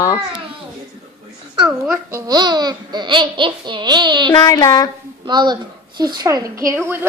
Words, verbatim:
Nyla. Ma, look, she's trying to get it with